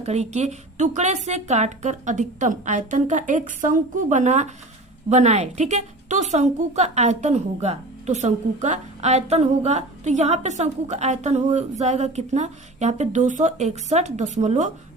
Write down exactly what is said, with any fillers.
लकड़ी के टुकड़े से काटकर अधिकतम आयतन का एक शंकु बना बनाए, ठीक है, तो शंकु का आयतन होगा, तो शंकु का आयतन होगा, तो यहाँ पे शंकु का आयतन हो जाएगा कितना, यहाँ पे दो सौ इकसठ दशमलव